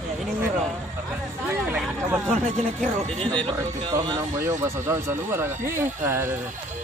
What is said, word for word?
Ya, ini Kiro. Kebetulan aja nih Kiro. Jadi itu menang boyo bahasa Jawa bisa luar kan? Iya.